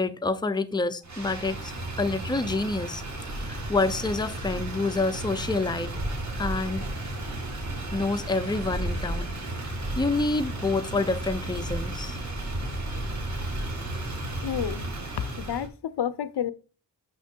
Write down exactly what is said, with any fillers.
bit of a recluse, but it's a literal genius, versus a friend who's a socialite and knows everyone in town. You need both for different reasons. Oh, that's the perfect